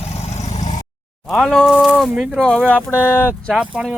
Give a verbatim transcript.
હાલો મિત્રો, હવે આપણે ચા પાણી